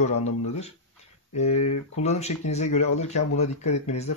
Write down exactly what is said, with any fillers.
anlamındadır. Ee, kullanım şeklinize göre alırken buna dikkat etmenizde